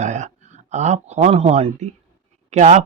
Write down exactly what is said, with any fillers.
आया। आप कौन हो आंटी? क्या आप